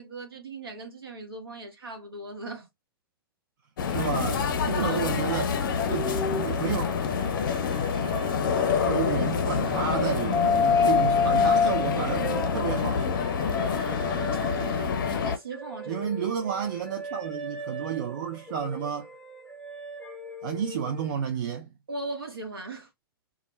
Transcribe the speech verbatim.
歌，这听起来跟之前民族风也差不多的。是吧？没有反差在里面，这种反差效果反而特别好。太媳妇了，因为刘德华，你看他唱的很多，有时候唱什么啊？你喜欢凤凰传奇？我我不喜欢。